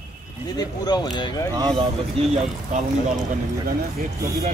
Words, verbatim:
ये पूरा हो जाएगा। हाँ, कॉलोनी वालों का निवेदन है।